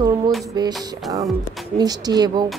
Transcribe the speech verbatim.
তরমুজ বেশ মিষ্টি এবং